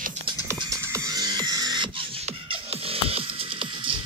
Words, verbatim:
(no speech)